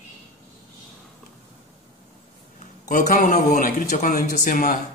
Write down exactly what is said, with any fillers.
Kwa hiyo kama unavyoona, kitu cha kwanza nilichosema